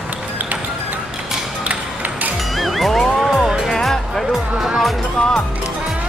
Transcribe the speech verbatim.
โอ้ยไงฮะเดี๋ยวดูดูสกอร์ดูสกอร์